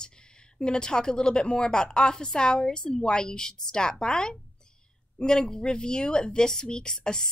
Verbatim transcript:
product. I'm going to talk a little bit more about office hours and why you should stop by. I'm going to review this week's